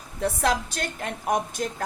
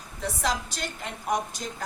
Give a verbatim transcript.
The subject and object